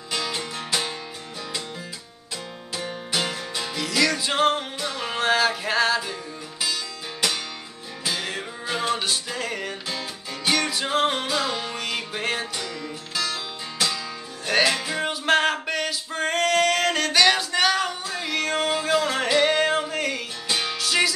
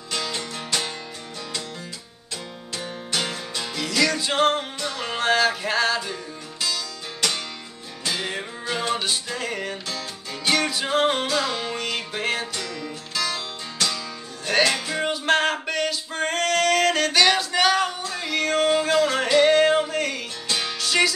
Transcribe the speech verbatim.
You don't know like I do, you never understand, and you don't know we've been through. That girl's my best friend, and there's no way you're gonna help me. She's